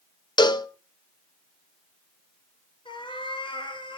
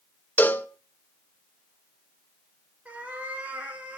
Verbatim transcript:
(no speech)